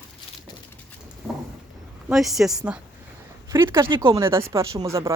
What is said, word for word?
Ну, естественно. Фрідка ж нікому не дасть першому забрати.